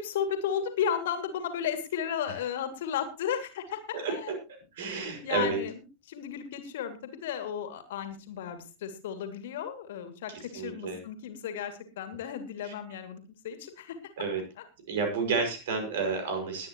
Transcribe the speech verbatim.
bir sohbet oldu. Bir yandan da bana böyle eskileri, eee, hatırlattı. Evet. Yani, şimdi gülüp geçiyorum tabii de o an için bayağı bir stresli olabiliyor. Eee, uçak Kesinlikle. kaçırmasın kimse gerçekten de dilemem yani bunu kimse için. Evet. Ya, bu gerçekten, eee, anlaşı